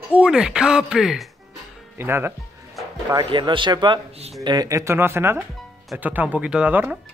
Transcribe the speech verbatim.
¡Un escape! Y nada, para quien no sepa, eh, esto no hace nada. Esto está un poquito de adorno.